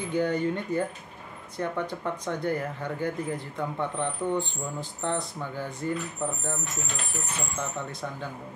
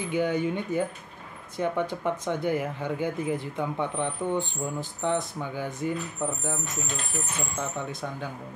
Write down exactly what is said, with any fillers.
tiga unit ya. Siapa cepat saja ya. Harga tiga juta empat ratus ribu, bonus tas, magazin, perdam, single shoot serta tali sandang.